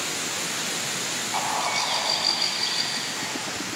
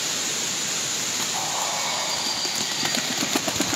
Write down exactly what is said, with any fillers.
(no speech)